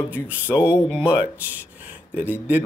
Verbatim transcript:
loved you so much that he didn't